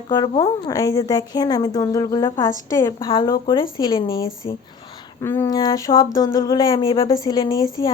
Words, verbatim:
করব। এই যে দেখেন আমি দন্দুলগুলো ফার্স্টে ভালো করে সিলে নিয়েছি, সব দন্দুলগুলোই আমি এভাবে সিলে নিয়েছি।